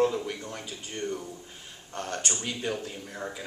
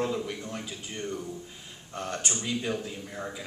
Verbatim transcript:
What are we going to do uh, to rebuild the American